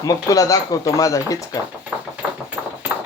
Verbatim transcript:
मग तुला दाखवतो माझा हेच का